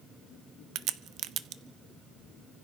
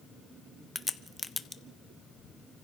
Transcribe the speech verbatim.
(no speech)